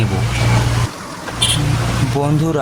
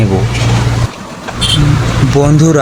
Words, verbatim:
নেব। বন্ধুরা